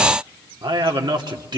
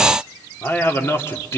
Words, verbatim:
I have enough to do.